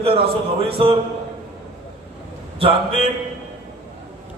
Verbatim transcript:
असं नव्हे सर. चांदीप